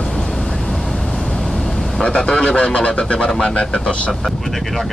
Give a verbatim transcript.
Noita tuulivoimaloita te varmaan näette tossa. Kuitenkin